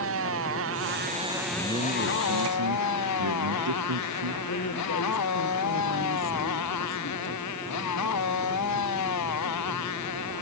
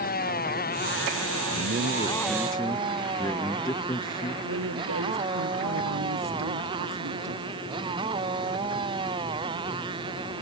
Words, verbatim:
Many are dancing their indifference to. Breathe gaze upon Caliban and stand tough and different.